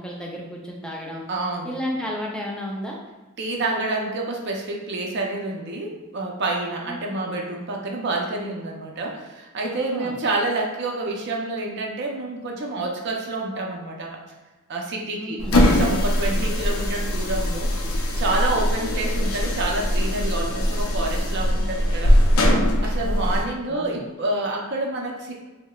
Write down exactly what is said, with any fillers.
ఒకళ్ళ దగ్గర కూర్చొని తాగడం. ఆ! ఇలాంటి అలవాటేమన్నా ఉందా? టీ తాగడానికి ఒక స్పెసిఫిక్ ప్లేస్ అనేది ఉంది. ఆహ్, పైన అంటే మా బెడ్‌రూమ్ పక్కన బాల్కనీ ఉందన్నమాట. అయితే మేము ఓహ్! చాలా లక్కీ ఒక విషయంలో ఏంటంటే మేము కొంచెం ఔట్‌స్కర్ట్స్‌లో ఉంటామన్నమాట. ఆహ్, సిటీకి హుహు. కొంచెం ఒక ట్వెంటీ కిలోమీటర్స్ దూరంలో. చాలా ఓపెన్ ప్లేస్ ఉంటది. చాలా గ్రీనరీ ఆల్‌మోస్ట్ ఒక ఫారెస్ట్‌లా ఉంటదిక్కడ. అసలు మార్నింగు ఓకే. ఇప్ ఆహ్, అక్కడ మనకి సి